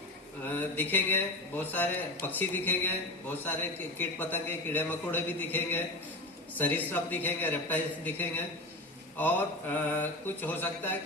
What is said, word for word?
दिखेंगे, बहुत सारे पक्षी दिखेंगे, बहुत सारे कीट पतंगे, कीड़े मकोड़े भी दिखेंगे, सरीसृप दिखेंगे, रेप्टाइल्स दिखेंगे और आ, कुछ हो सकता है